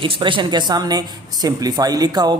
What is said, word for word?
Expression के सामने simplify लिखा होगा।